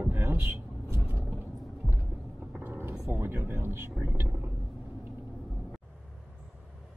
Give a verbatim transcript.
house before we go down the street.